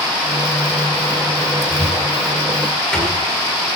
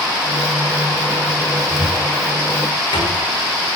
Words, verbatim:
(no speech)